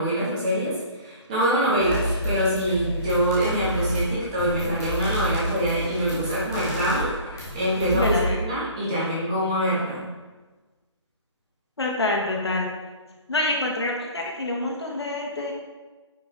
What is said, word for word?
novelas o series. No hago novelas, pero si yo, ejemplo, estoy en TikTok y me sale una novela coreana y me gusta como el drama, empiezo a verla y ya me pongo a verla. Total, total. No, y encontré otra que tiene un montón de, de